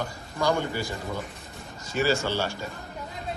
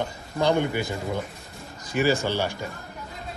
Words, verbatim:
ಮಾಮೂಲಿ ಪೇಷಂಟ್ಗಳು, ಸೀರಿಯಸ್ ಅಲ್ಲ ಅಷ್ಟೇ.